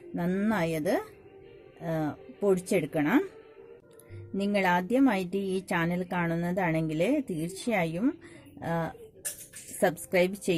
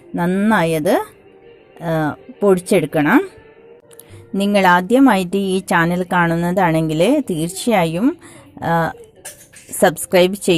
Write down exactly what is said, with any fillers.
നന്നായി അത് പൊടിച്ചെടുക്കണം. നിങ്ങൾ ആദ്യമായിട്ട് ഈ ചാനൽ കാണുന്നതാണെങ്കിൽ തീർച്ചയായും സബ്സ്ക്രൈബ് ചെയ്യുക.